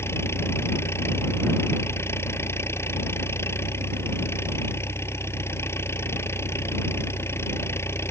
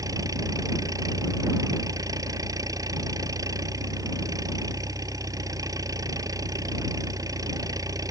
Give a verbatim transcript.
(no speech)